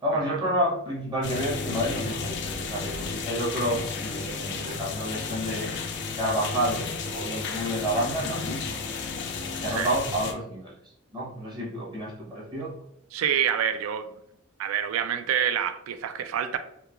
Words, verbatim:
Vamos, yo el problema principal que veo es que no hay el otro, la progresión de Carvajal o el club de la banda, no se ha rotado a otros niveles, ¿no? No sé si opinas tú parecido. Sí, a ver, yo, a ver, obviamente las piezas que faltan,